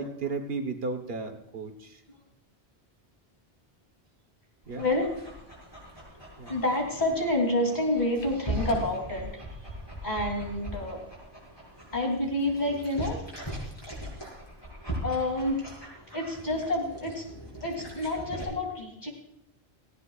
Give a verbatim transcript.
Therapy without a coach. Yeah. Well, Yeah. that's such an interesting way to think about it. And uh, I believe, like, you know, um, it's just a, it's it's not just about reaching